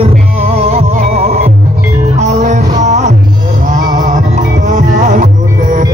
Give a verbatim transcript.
(no speech)